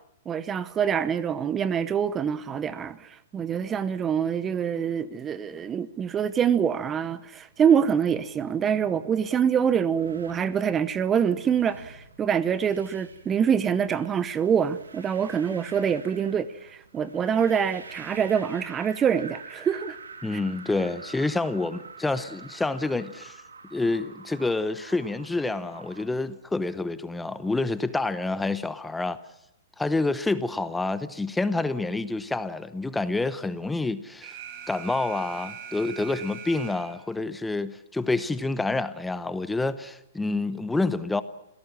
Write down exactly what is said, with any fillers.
我像喝点儿那种燕麦粥可能好点儿。我觉得像这种这个呃，你你说的坚果儿啊，坚果儿可能也行，但是我估计香蕉这种我还是不太敢吃。我怎么听着就感觉这都是临睡前的长胖食物啊？但我可能我说的也不一定对，我我到时候再查查，在网上查查确认一下。嗯，对，其实像我像像这个，呃，这个睡眠质量啊，我觉得特别特别重要，无论是对大人啊还是小孩儿啊，他这个睡不好啊，他几天他这个免疫力就下来了，你就感觉很容易感冒啊，得得个什么病啊，或者是就被细菌感染了呀。我觉得，嗯，无论怎么着。